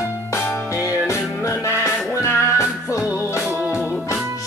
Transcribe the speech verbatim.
And in the night when I'm full,